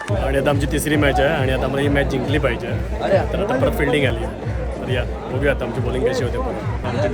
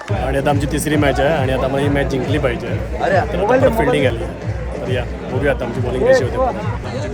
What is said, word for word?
आणि आता आमची तिसरी मॅच आहे आणि आता आम्हाला ही मॅच जिंकली पाहिजे. तर आता परत फिल्डिंग आली आहे. तर या बघूया आता आमची बॉलिंग कशी होते परत.